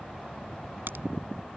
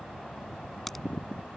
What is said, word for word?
(no speech)